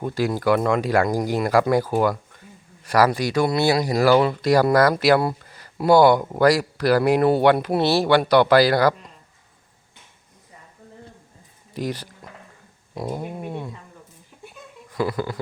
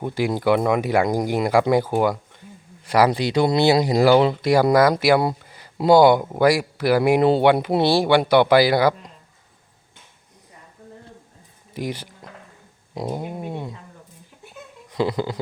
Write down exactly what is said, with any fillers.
ผู้ตื่นก่อนนอนทีหลังจริงๆนะครับแม่ครัวสามสี่ทุ่มนี้ยังเห็นเราเตรียมน้ำเตรียมหม้อไว้เผื่อเมนูวันพรุ่งนี้วันต่อไปนะครับตีโอ้